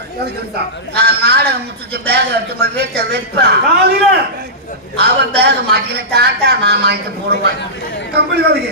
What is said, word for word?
நான் நாடகம் முடிச்சுட்டு பேக் எடுத்து போய் வீட்டை வைப்பேன். அவன் பேக் மாட்டிக்கிற டாட்டா மாமாட்டு போடுவான். கம்பெனி